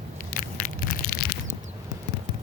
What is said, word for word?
(no speech)